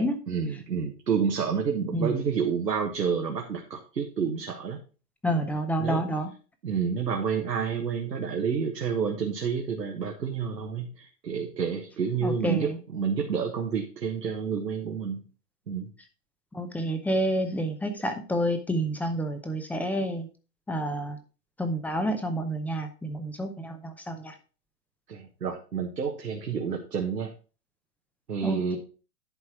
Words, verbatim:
Á. Ừm, ừm, tôi cũng sợ mấy cái mấy Ừm. cái vụ voucher rồi bắt đặt cọc trước tôi cũng sợ lắm. Ờ, đó, đó, Nếu đó, đó. ừm, nếu bà quen ai, quen cái đại lý travel agency á thì bà bà cứ nhờ thôi, kệ kệ, kiểu Ô như, mình giúp kê. mình giúp đỡ công việc thêm cho người quen của mình. Ừm. Ô kê, thế để khách sạn tôi tìm xong rồi tôi sẽ, ờ, thông báo lại cho mọi người nha, để mọi người chốt với nhau nhau sau nha. Kê, rồi mình chốt thêm cái vụ lịch trình nha. Ô Thì kê.